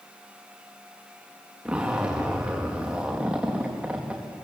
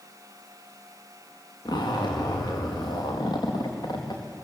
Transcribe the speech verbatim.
(no speech)